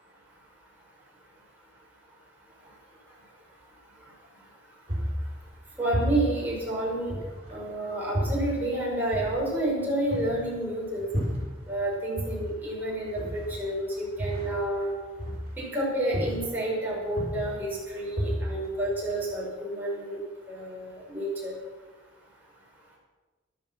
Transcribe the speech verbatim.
For me, it's all uh, absolutely, and I also enjoy learning new things. Uh, things in even in the frictions, you can uh, pick up a insight about uh, history and cultures or human uh, nature.